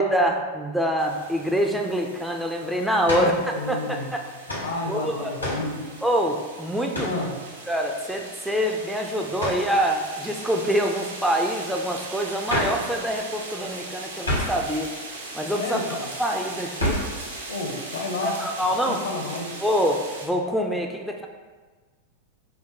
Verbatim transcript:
Da, da igreja anglicana, eu lembrei na hora. Oh, muito, cara, você me ajudou aí a descobrir alguns países, algumas coisas. A maior foi da República Dominicana, que eu não sabia. Mas eu precisava dar uma saída aqui. Não, não? Oh, vou comer aqui, daqui a